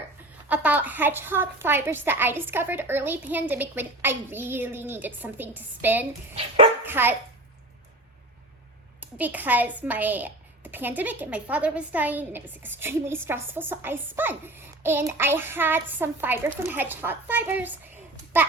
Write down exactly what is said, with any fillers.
about hedgehog fibers that I discovered early pandemic when I really needed something to spin because, because my the pandemic and my father was dying and it was extremely stressful, so I spun. And I had some fiber from hedgehog fibers, but